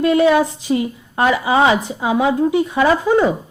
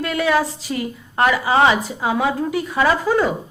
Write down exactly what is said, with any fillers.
বেলে আসছি আর আজ আমার রুটি খারাপ হলো?